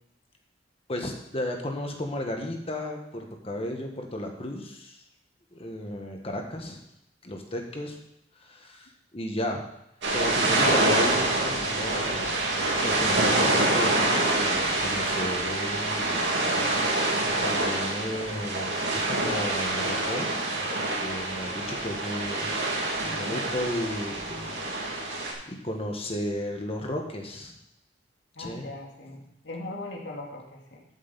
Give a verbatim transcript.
Pues de allá conozco Margarita, Puerto Cabello, Puerto La Cruz, eh, Caracas, Los Teques y ya. Pero sí tengo allá algunos amigos que personalmente conocí cuando vine así como joven y que me han dicho que es muy bonito y, y conocer Los Roques, Ah, ¿sí? ya, sí. Es muy bonito Los Roques, sí.